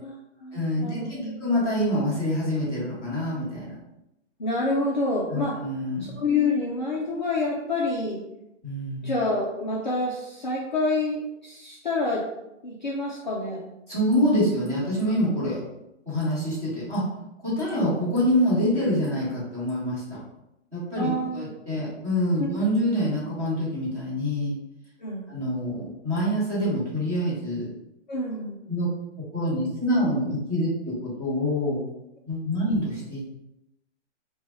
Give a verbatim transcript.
うん、で、結局また今忘れ始めてるのかなみたいな。なるほど。うん、ま、うそん。ういうリマインドがやっぱり、うん。じゃあ、また再開したらいけますかね？そうですよね。私も今これお話ししてて、あ、答えはここにもう出てるじゃないかって思いました。やっぱりこああ。うやって、うん、うん。よんじゅうだい半ばん時みたいに、うん。あの、毎朝でもとりあえず、うん。の心に素直に生きるってことをリマインドして